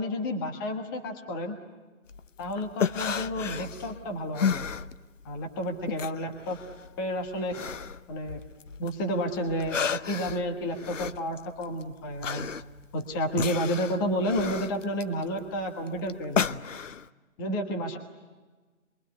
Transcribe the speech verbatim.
আপনি যদি বাসায় বসে কাজ করেন তাহলে তো আপনার জন্য ডেস্কটপটা ভালো হবে ল্যাপটপের থেকে, কারণ ল্যাপটপের আসলে মানে বুঝতে তো পারছেন যে একই দামে আর কি ল্যাপটপের পাওয়ারটা কম হয়। আর হচ্ছে আপনি যে বাজেটের কথা বলেন ওই বাজেটে আপনি অনেক ভালো একটা কম্পিউটার পেয়ে যাবেন যদি আপনি বাসায়